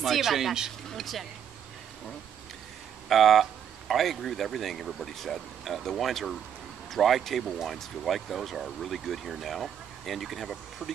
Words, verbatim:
might See about change. That. We'll check. Uh, I agree with everything everybody said. Uh, the wines are dry table wines, if you like those, are really good here now. And you can have a pretty